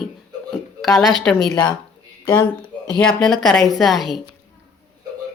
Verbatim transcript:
कालाष्टमीला त्या हे आपल्याला करायचं आहे.